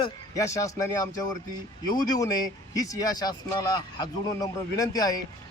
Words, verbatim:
या शासनाने आमच्यावरती येऊ देऊ नये हीच या शासनाला हात जोडून नम्र विनंती आहे।